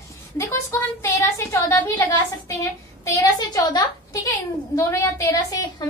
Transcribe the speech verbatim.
देखो इसको हम तेरह से चौदह भी लगा सकते हैं, तेरह से चौदह, ठीक है, इन दोनों या तेरह से हम